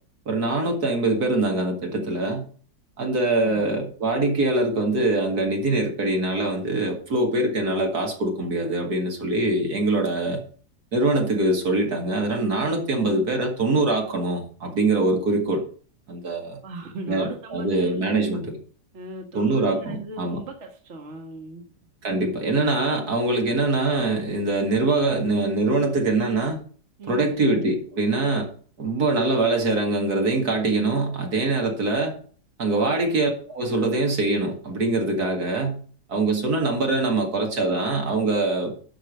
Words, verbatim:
ஒரு நானூத்தி ஐம்பது பேர் இருந்தாங்க அந்த திட்டத்துல. அந்த வாடிக்கையாளருக்கு வந்து அங்க நிதி நெருக்கடியினால வந்து இவ்ளோ பேருக்கு என்னால காசு குடுக்க முடியாது அப்படின்னு சொல்லி எங்களோட நிறுவனத்துக்கு சொல்லிட்டாங்க. அதனால நானூத்தி ஐம்பது பேர தொண்ணூறு ஆக்கணும் அப்படிங்கிற ஒரு குறிக்கோள். அந்த அது நானூத்தி ஐம்பது மேனேஜ்மென்ட்க்கு. அ தொண்ணூறு ஆக்கணும். தொண்ணூறுங்கிறது ஆமா. ரொம்ப கஷ்டம். ம். கண்டிப்பா. என்னன்னா, அவங்களுக்கு என்னன்னா, இந்த நிர்வாக நி நிறுவனத்துக்கு என்னன்னா, ம். புரொடக்டிவிட்டி அப்டின்னா, ரொம்ப நல்லா வேலை செய்றாங்கங்கிறதையும் காட்டிக்கணும். அதே நேரத்தில, அங்க வாடிக்கையாளர் அவங்க சொல்றதையும் செய்யணும். அப்படிங்கிறதுக்காக, அவங்க சொன்ன நம்பர நம்ம குறைச்சா தான், அவங்க